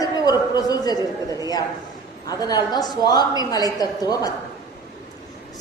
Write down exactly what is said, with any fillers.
ஒரு ப்ரொசீஜர் இருக்குது இல்லையா? அதனால்தான் சுவாமி மலை தத்துவம் அது.